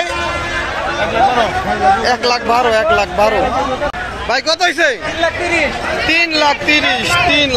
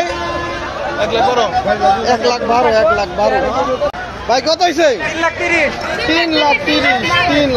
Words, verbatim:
এক লাখ বারো এক লাখ বারো ভাই কত হয়েছে তিন লাখ তিরিশ তিন